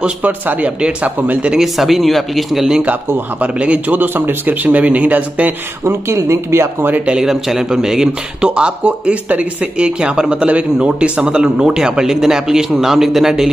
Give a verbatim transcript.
उस पर सारी अपडेट्स आपको मिलते रहेंगे। सभी न्यू एप्लीकेशन का लिंक आपको वहां पर मिलेंगे। जो दोस्त हम डिस्क्रिप्शन में भी नहीं डाल सकते हैं उनकी लिंक भी आपको हमारे टेलीग्राम चैनल पर मिलेगी। तो आपको इस तरीके से एक यहाँ पर मतलब एक नोटिस मतलब नोट यहाँ पर लिख देना, एप्लीकेशन नाम लिख देना, डेली